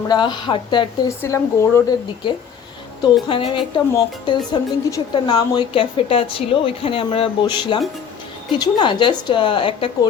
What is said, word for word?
আমরা হাঁটতে হাঁটতে এসেছিলাম গো রোডের দিকে, তো ওখানে একটা মকটেল সামথিং কিছু একটা নাম ওই ক্যাফেটা ছিল, ওইখানে আমরা বসলাম। কিছু না, জাস্ট একটা কোল্ড